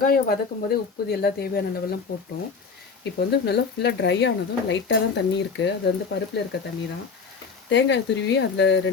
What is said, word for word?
வெங்காயம் வதக்கும் போதே உப்பு இது எல்லாம் தேவையான லெவல்லாம் போட்டோம். இப்போ வந்து நல்லா ஃபுல்லாக ட்ரை ஆனதும் லைட்டாக தான் தண்ணி இருக்குது, அது வந்து பருப்பில் இருக்க தண்ணி தான். தேங்காய் துருவி அதில் ரெண்டு